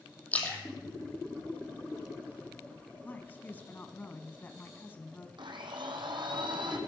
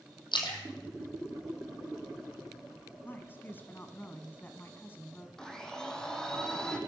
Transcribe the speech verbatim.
My excuse for not rowing is that my cousin wrote